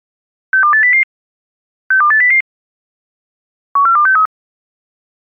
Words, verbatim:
(no speech)